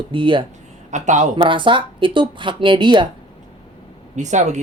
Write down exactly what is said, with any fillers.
dia atau merasa itu haknya dia. Bisa begitu.